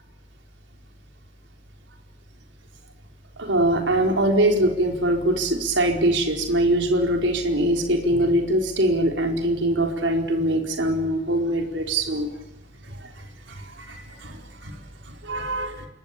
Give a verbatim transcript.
Uh, I'm always looking for good s- side dishes. My usual rotation is getting a little stale and thinking of trying to make some homemade bread soon.